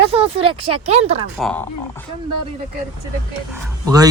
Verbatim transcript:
പ്രസവ സുരക്ഷാ കേന്ദ്രം.